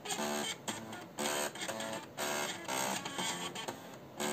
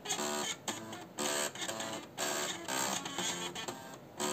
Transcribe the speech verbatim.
(no speech)